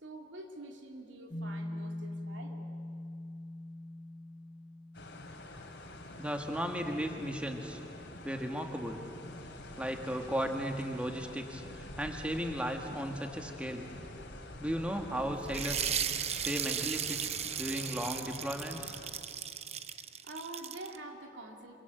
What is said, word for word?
So, which mission do you find most inspiring? The tsunami relief missions were remarkable, like uh, coordinating logistics and saving lives on such a scale. Do you know how sailors stay mentally fit during long deployments? Uh, they have the concept